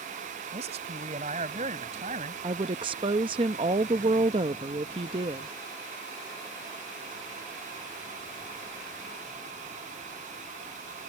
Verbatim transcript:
Missus Pee-wee and I are very retiring. I would expose him all the world over if he did.